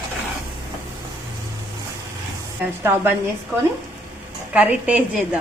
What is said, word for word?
Stove బంద్ చేసుకొని curry taste చేద్దాం.